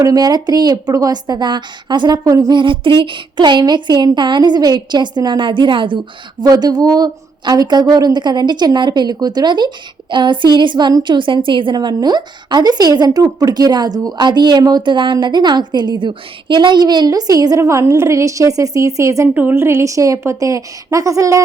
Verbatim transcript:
పొలిమేర three ఎప్పుడు వస్తుందా, అసలు ఆ పొలిమేర త్రీ క్లైమాక్స్ ఏంటా అనేసి వెయిట్ చేస్తున్నాను. అది రాదు. వధువు అవిక గోర్ ఉంది కదండి, చిన్నారి పెళ్లి కూతురు, అది సిరీస్ వన్ చూసాను, సీజన్ వన్. అది సీజన్ టూ ఇప్పటికీ రాదు. అది ఏమవుతుందా అన్నది నాకు తెలీదు. ఇలా ఈ వీళ్ళు సీజన్ వన్లు రిలీజ్ చేసేసి సీజన్ టూలు రిలీజ్ చేయకపోతే నాకు అసలు